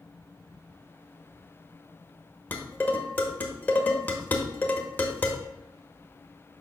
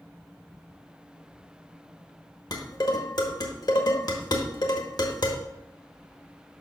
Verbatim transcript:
(no speech)